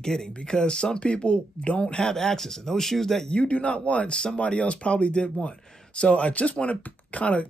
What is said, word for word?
getting, because some people don't have access, and those shoes that you do not want, somebody else probably did want. So I just want to kind of